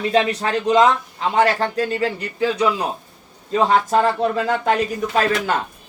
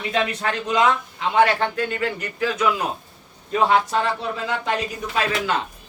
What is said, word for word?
দামি শাড়িগুলা আমার এখান থেকে নেবেন গিফটের জন্য, কেউ হাতছাড়া করবে না, তাইলে কিন্তু পাইবেন না।